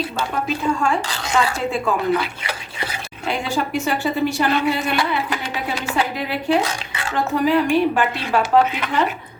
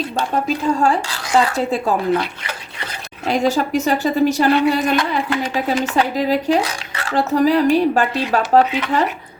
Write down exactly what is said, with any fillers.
বাপা পিঠা হয় তার চাইতে কম না। এই যে সব কিছু একসাথে মিশানো হয়ে গেল। এখন এটাকে আমি সাইডে রেখে প্রথমে আমি বাটি বাপা পিঠার